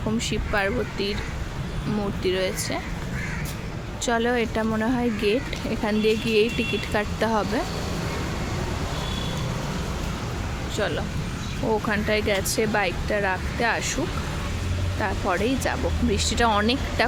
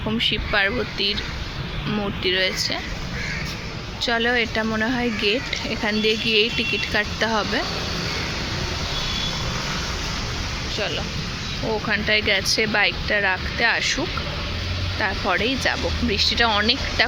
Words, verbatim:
এরকম শিব পার্বতীর মূর্তি রয়েছে। চলো, এটা মনে হয় গেট, এখান দিয়ে গিয়েই টিকিট কাটতে হবে। চলো, ওখানটায় গেছে বাইকটা রাখতে, আসুক তারপরেই যাব। বৃষ্টিটা অনেকটা